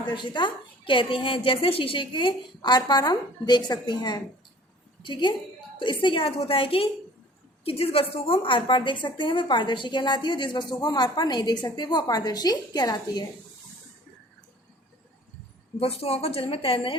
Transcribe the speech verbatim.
पारदर्शिता कहते हैं, जैसे शीशे के आर पार हम देख सकते हैं। ठीक है, तो इससे ज्ञात होता है कि कि जिस वस्तु को हम आर पार देख सकते हैं वह पारदर्शी कहलाती है, और जिस वस्तु को हम आर पार नहीं देख सकते वो अपारदर्शी कहलाती है। वस्तुओं को जल में तैरने